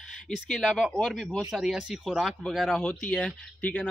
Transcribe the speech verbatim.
इसके अलावा और भी बहुत सारी ऐसी खुराक वगैरह होती है, ठीक है ना।